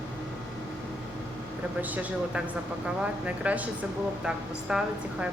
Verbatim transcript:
Треба ще ж його так запакувати. Найкраще це було б так поставити, хай